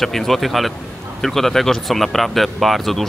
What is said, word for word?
pięć złotych, ale tylko dlatego, że są naprawdę bardzo duże.